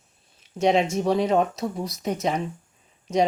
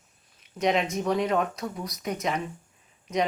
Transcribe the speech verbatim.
যারা জীবনের অর্থ বুঝতে চান, যারা